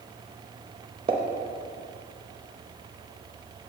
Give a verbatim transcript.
(no speech)